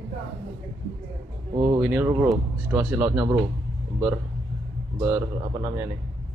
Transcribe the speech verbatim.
Oh ini bro, situasi lautnya bro, ber ber apa namanya nih,